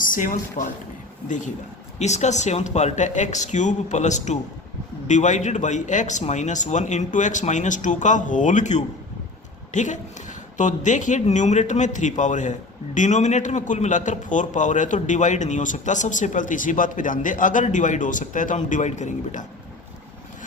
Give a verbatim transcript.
Seventh part में देखिएगा, इसका सेवंथ पार्ट है x cube plus two divided by x minus one into x minus two का whole cube. ठीक है, तो देखिए न्यूमरेटर में थ्री पावर है, डिनोमिनेटर में कुल मिलाकर फोर पावर है, तो डिवाइड नहीं हो सकता। सबसे पहले तो इसी बात पे ध्यान दें, अगर डिवाइड हो सकता है तो हम डिवाइड करेंगे बेटा।